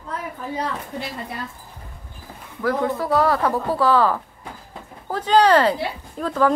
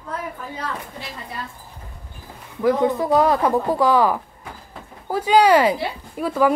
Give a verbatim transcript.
빨리 가자. 그래, 가자. 뭘 벌써 가? 다 먹고 가. 호준! 네? 이것도 맘